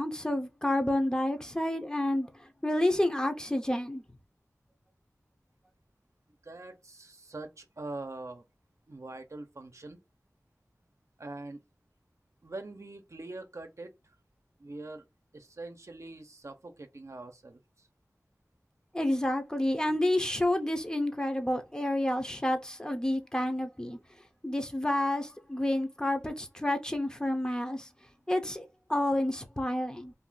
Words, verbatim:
amounts of carbon dioxide and releasing oxygen. That's such a vital function. And when we clear cut it, we are essentially suffocating ourselves. Exactly, and they showed these incredible aerial shots of the canopy, this vast green carpet stretching for miles. It's awe inspiring.